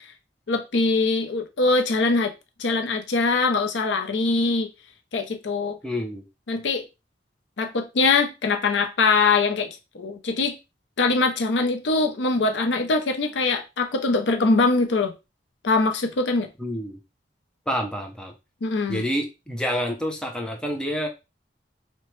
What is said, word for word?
Lebih uh, jalan jalan aja, nggak usah lari kayak gitu. Hmm. Nanti takutnya kenapa-napa yang kayak gitu. Jadi kalimat jangan itu membuat anak itu akhirnya kayak takut untuk berkembang gitu loh. Paham maksudku kan nggak? Hmm. Paham, paham, paham. Hmm. Jadi jangan tuh seakan-akan dia